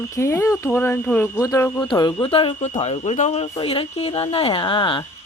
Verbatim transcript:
계속 돌, 돌고 돌고 돌고 돌고 돌고 돌고 이렇게 일어나야